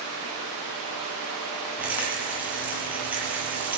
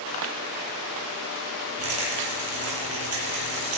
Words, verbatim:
(no speech)